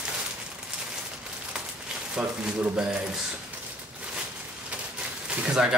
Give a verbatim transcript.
Fuck these little bags. Because I got